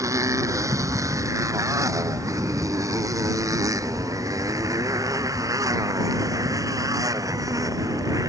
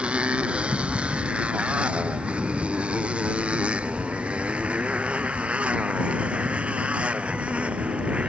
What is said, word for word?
(no speech)